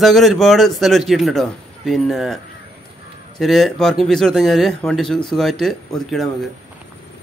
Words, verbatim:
സൗകര്യം ഒരുപാട് സ്ഥലം ഒരുക്കിയിട്ടുണ്ട് കേട്ടോ. പിന്നെ ചെറിയ പാർക്കിംഗ് ഫീസ് കൊടുത്തു കഴിഞ്ഞാൽ വണ്ടി സുഖമായിട്ട് ഒതുക്കിയിടാം നമുക്ക്.